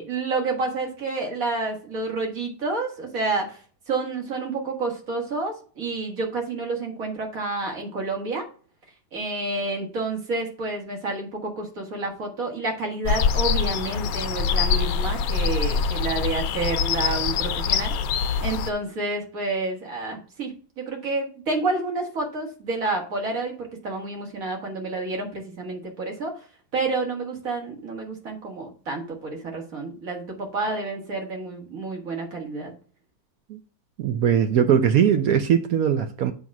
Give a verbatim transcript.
Lo que pasa es que las, los rollitos, o sea, son, son un poco costosos y yo casi no los encuentro acá en Colombia. Eh, entonces, pues me sale un poco costoso la foto y la calidad obviamente no es la misma que, que la de hacerla un profesional. Entonces, pues ah, sí, yo creo que tengo algunas fotos de la Polaroid porque estaba muy emocionada cuando me la dieron precisamente por eso, pero no me gustan, no me gustan como tanto por esa razón. Las de tu papá deben ser de muy, muy buena calidad. Pues yo creo que sí, eh, sí he tenido las cámaras.